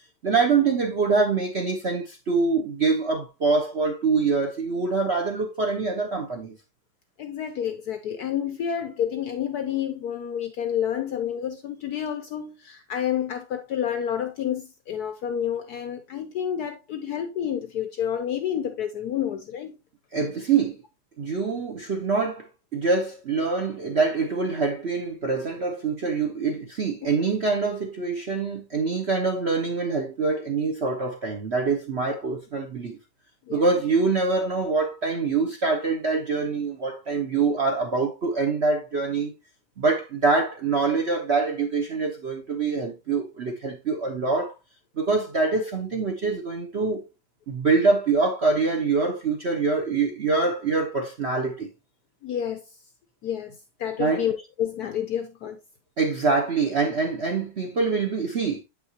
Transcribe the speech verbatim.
then I don't think it would have make any sense to give a pause for two years. You would have rather looked for any other companies. Exactly, exactly. And if we are getting anybody whom we can learn something, because from today also, I am I've got to learn a lot of things, you know, from you, and I think that would help me in the future or maybe in the present. Who knows, right? Uh, see, you should not just learn that it will help you in present or future. You it, see any kind of situation, any kind of learning will help you at any sort of time. That is my personal belief, Yeah. because you never know what time you started that journey, what time you are about to end that journey. But that knowledge or that education is going to be help you like help you a lot, because that is something which is going to build up your career, your future, your your your personality, Yes, yes, that would be right? my personality, of course. Exactly. And and and people will be, see,